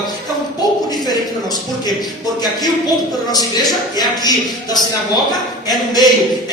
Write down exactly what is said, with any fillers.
É um pouco diferente do nosso. Por quê? Porque aqui o ponto da nossa igreja é aqui, da sinagoga é no meio.